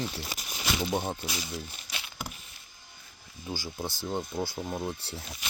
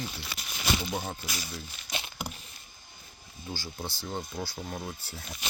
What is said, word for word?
бо багато людей дуже просили в прошлому році